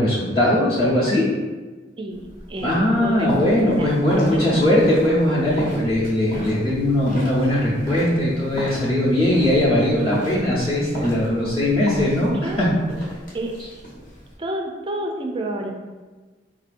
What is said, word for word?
resultados, algo así. Sí, es Ah, bueno, correcto. pues bueno, mucha suerte, pues ojalá le, le, le- le den uno- una buena respuesta y todo haya salido bien y haya valido la pena seis, la- los seis meses, ¿no? Claro, eh, todo, todo siempre vale.